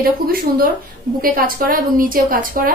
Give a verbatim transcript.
এটা খুবই সুন্দর, বুকে কাজ করা এবং নিচেও কাজ করা।